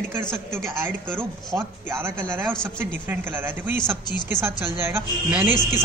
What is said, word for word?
Add कर सकते हो क्या, ऐड करो, बहुत प्यारा कलर है और सबसे डिफरेंट कलर है। देखो ये सब चीज़ के साथ चल जाएगा। मैंने इसके